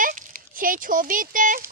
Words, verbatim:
সেই ছবিতে